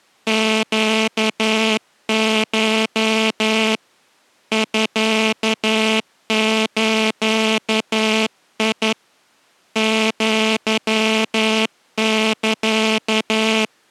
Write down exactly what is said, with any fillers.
(no speech)